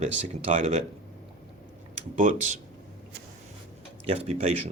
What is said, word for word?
bit sick and tired of it. But you have to be patient.